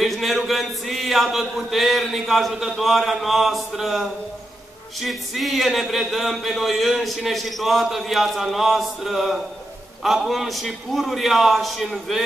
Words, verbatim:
Ești nerugănția atotputernic ajutătoarea noastră și Ție ne predăm pe noi înșine și toată viața noastră, acum și pururia și în veci.